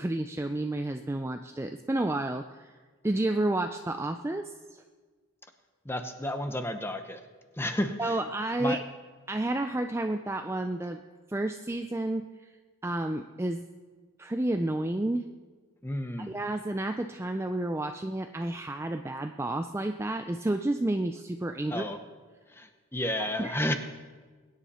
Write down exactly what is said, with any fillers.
Funny show, me and my husband watched it. It's been a while. Did you ever watch The Office? That's that one's on our docket. Oh, I My I had a hard time with that one. The first season um, is pretty annoying, I mm, guess. And at the time that we were watching it, I had a bad boss like that, and so it just made me super angry. oh, yeah.